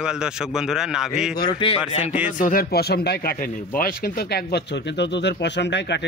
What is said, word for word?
দর্শক বন্ধুরা নাভি পার্সেন্টেজ দুধের পশমটাই কাটেনি, বয়স কিন্তু এক বছর, কিন্তু দুধের পশমটাই কাটেনি।